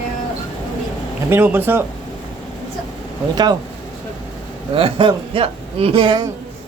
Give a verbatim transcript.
Tapi nama pun so. Kau kau. Ya.